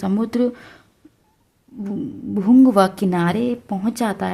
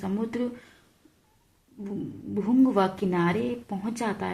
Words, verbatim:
समुद्र भुंग व किनारे पहुंच जाता है